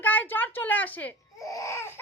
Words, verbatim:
গায়ে জ্বর চলে আসে।